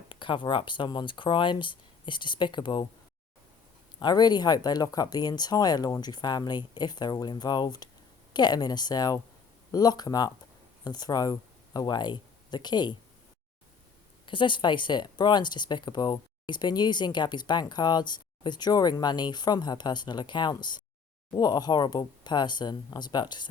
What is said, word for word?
cover up someone's crimes. It's despicable. I really hope they lock up the entire Laundrie family if they're all involved, get them in a cell, lock them up and throw away the key. Because let's face it, Brian's despicable. He's been using Gabby's bank cards, withdrawing money from her personal accounts. What a horrible person. I was about to say